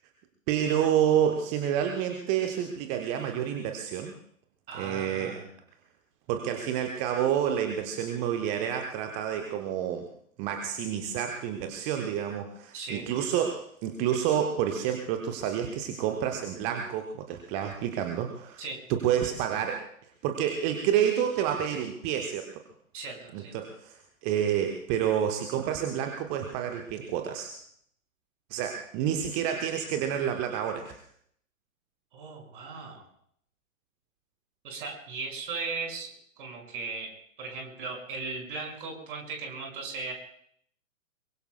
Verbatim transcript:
pero generalmente eso implicaría mayor inversión, Ah, eh, porque al fin y al cabo la inversión inmobiliaria trata de como maximizar tu inversión, digamos. sí, Incluso, incluso, por ejemplo, tú sabías que si compras en blanco, como te estaba explicando, sí, tú puedes pagar, porque el crédito te va a pedir un pie, ¿cierto? cierto, sí. Entonces, eh, pero si compras en blanco puedes pagar el pie en cuotas. O sea, ni siquiera tienes que tener la plata ahora. Oh, wow. O sea, y eso es como que, por ejemplo, el blanco, ponte que el monto sea